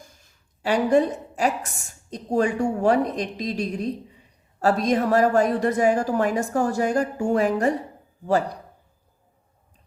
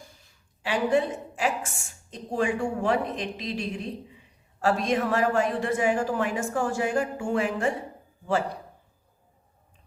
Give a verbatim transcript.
Angle x equal to one eighty degree. अब ये हमारा y उधर जाएगा तो माइनस का हो जाएगा टू एंगल y।